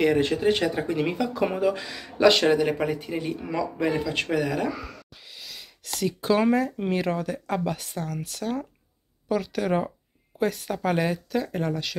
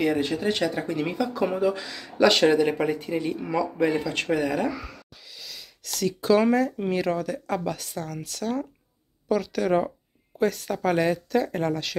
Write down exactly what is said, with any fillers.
eccetera eccetera, quindi mi fa comodo lasciare delle palettine lì. Mo ve le faccio vedere. Siccome mi rode abbastanza, porterò questa palette e la lascerò